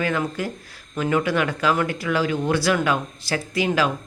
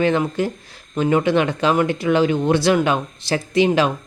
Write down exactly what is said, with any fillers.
നമുക്ക് മുന്നോട്ട് നടക്കാൻ വേണ്ടിയിട്ടുള്ള ഒരു ഊർജ്ജം ഉണ്ടാവും, ശക്തി ഉണ്ടാവും.